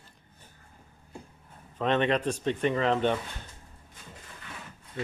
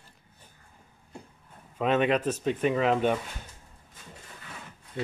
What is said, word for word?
Finally got this big thing rammed up.